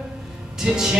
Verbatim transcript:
to change.